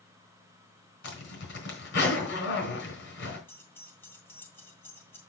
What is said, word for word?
(no speech)